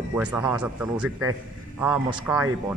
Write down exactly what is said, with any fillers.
haastatteluun sitten Aamo Skaibon.